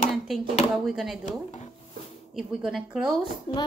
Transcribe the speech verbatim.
And I'm thinking what we're gonna do. If we're gonna close